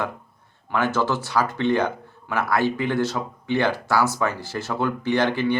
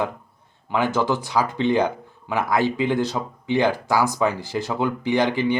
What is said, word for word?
মানে যত ষাট প্লেয়ার মানে আইপিএলে যেসব প্লেয়ার চান্স পায়নি সেই সকল প্লেয়ারকে নিয়ে